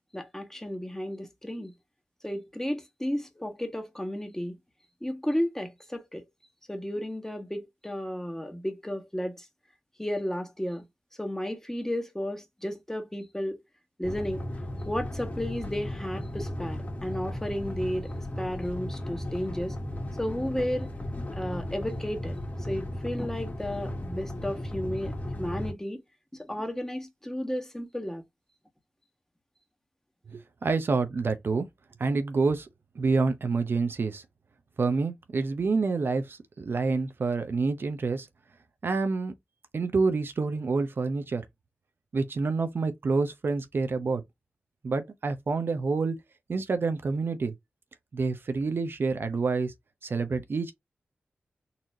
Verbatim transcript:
the action behind the screen. So it creates this pocket of community. You couldn't accept it. So during the big, uh, big uh, floods here last year, so my feed is was just the people listening what supplies they had to spare and offering their spare rooms to strangers so who were uh, evacuated. So it feel like the best of huma- humanity so organized through the simple app. I saw that too, and it goes beyond emergencies. For me, it's been a lifeline for niche interests. I'm into restoring old furniture, which none of my close friends care about. But I found a whole Instagram community. They freely share advice, celebrate each